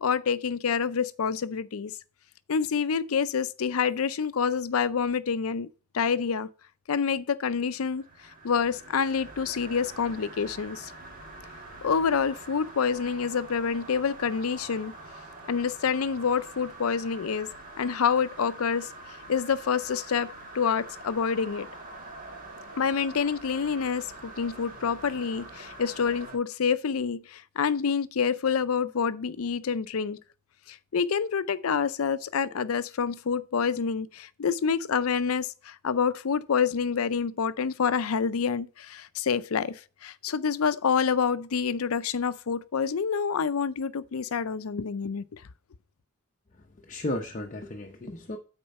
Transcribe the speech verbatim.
or taking care of responsibilities. In severe cases, dehydration caused by vomiting and diarrhea can make the condition worse and lead to serious complications. Overall, food poisoning is a preventable condition. Understanding what food poisoning is and how it occurs is the first step towards avoiding it. By maintaining cleanliness, cooking food properly, storing food safely, and being careful about what we eat and drink, we can protect ourselves and others from food poisoning. This makes awareness about food poisoning very important for a healthy and safe life. So, this was all about the introduction of food poisoning. Now, I want you to please add on something in it. Sure, sure, definitely. So